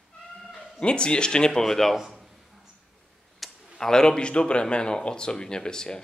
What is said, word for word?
Nic si ešte nepovedal, ale robíš dobré meno Otcovi v nebesiach.